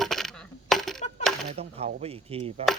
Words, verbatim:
ไม่ต้องเผาไปอีกทีป่ะ